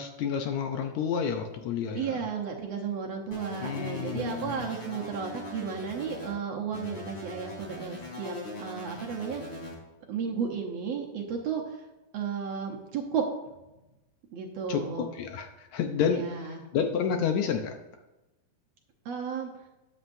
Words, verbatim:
tinggal sama orang tua ya waktu kuliah ya? Iya, nggak tinggal sama orang tua. Nah, jadi aku Mmm. harus muter otak gimana nih, eee, uang yang dikasih ayahku da eee, setiap, eee, apa namanya, minggu ini itu tuh, eee, cukup gitu. Cukup ya, dan Iya. dan pernah kehabisan, Kak? Eee